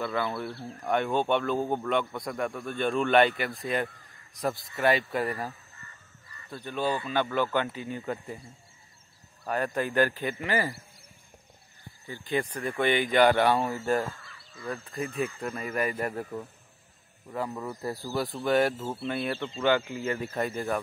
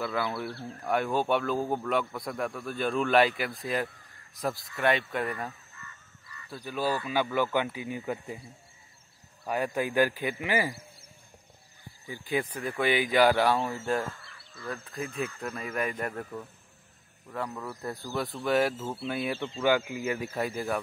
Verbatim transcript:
कर रहा हूँ। आई होप आप लोगों को ब्लॉग पसंद आता तो ज़रूर लाइक एंड शेयर सब्सक्राइब कर देना। तो चलो अब अपना ब्लॉग कंटिन्यू करते हैं। आया था इधर खेत में, फिर खेत से देखो यही जा रहा हूँ इधर इधर कहीं देख तो नहीं रहा। इधर देखो पूरा अमरूद है, सुबह सुबह धूप नहीं है तो पूरा क्लियर दिखाई देगा।